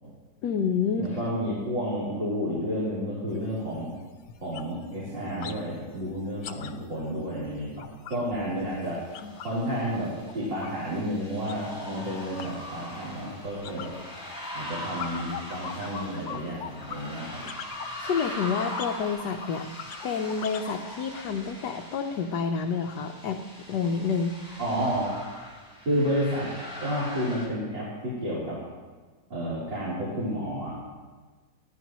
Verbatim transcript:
อืแล้วก็มมีพ่วงดูอีกเรื่องหนึ่งก็คือเรื่องของของ เอส อาร์ ด้วยดูเรื่องของคนด้วยก็งานอาจจะค่อนข้างแบบติดปัญหานิดนึงว่ามันเป็นเรื่องแบบก็เลยอาจจะทำฟังก์ชันอะไรอย่างเงี้ยคือหมายถึงว่าตัวบริษัทเนี่ยเป็นบริษัทที่ทำตั้งแต่ต้นถึงปลายน้ำเลยเหรอคะแอบงงนิดนึงอ๋อคือบริษัทก็คือมันเป็นแอปที่เกี่ยวกับเอ่อการพบคุณหมอ